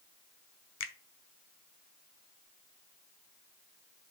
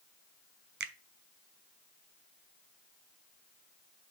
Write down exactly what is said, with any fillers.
(no speech)